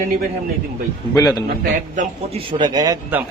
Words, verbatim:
নেবেন এমনি দিন ভাই বলে দেন একদম পঁচিশশো টাকা একদম